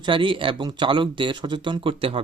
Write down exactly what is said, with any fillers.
চারী এবং চালকদের সচেতন করতে হবে।